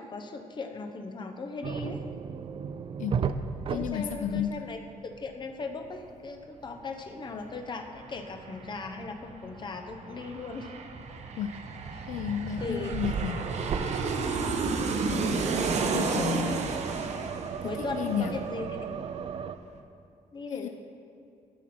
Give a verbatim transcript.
có sự kiện là thỉnh thoảng tôi hay đi ấy. Ừ. Tôi nhưng xem, mà sao tôi xem mấy sự kiện lên Facebook ấy, cứ, cứ có ca sĩ nào là tôi dạt, kể cả phòng trà hay là không phòng trà tôi cũng đi luôn. Ừ. Thì thì cuối tuần có việc gì đi để